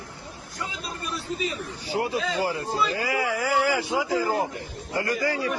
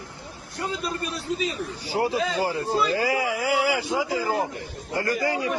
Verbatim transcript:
Що ви доробили з людиною? Що тут твориться? Е, е, е, що ти робиш? Та людині